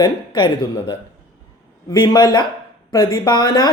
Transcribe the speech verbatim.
കരുതുന്നത്. വിമല പ്രതിഭാന